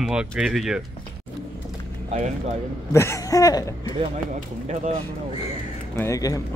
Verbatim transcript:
මොකක් වෙයිද කියලා. අයගෙන අයගෙන. බෑ. ඒකමයි මම කුණ්ඩේ හදාගන්න ඕනේ. මේක එහෙම